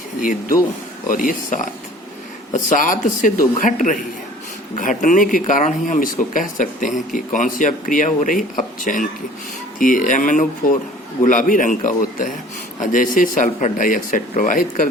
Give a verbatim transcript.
ये दो और ये सात, सात से दो घट रही है, घटने के कारण ही हम इसको कह सकते हैं कि कौन सी अपक्रिया हो रही, अपचयन की। ये एम एन ओ फोर गुलाबी रंग का होता है, जैसे सल्फर डाइऑक्साइड प्रवाहित कर